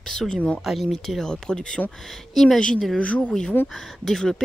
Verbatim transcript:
absolument à limiter la reproduction. Imaginez le jour où ils vont développer